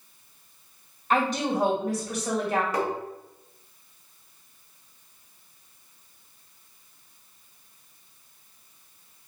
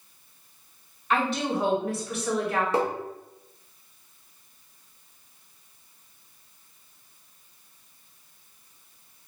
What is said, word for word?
I do hope Miss Priscilla Gap...